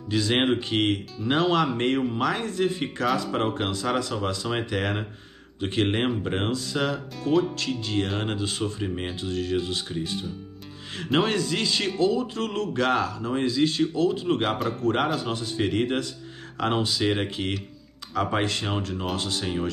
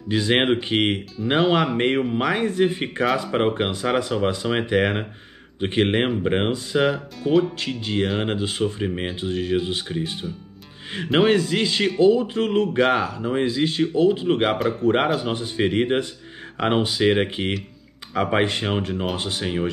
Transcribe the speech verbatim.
dizendo que não há meio mais eficaz para alcançar a salvação eterna do que lembrança cotidiana dos sofrimentos de Jesus Cristo. Não existe outro lugar, não existe outro lugar para curar as nossas feridas a não ser aqui a paixão de nosso Senhor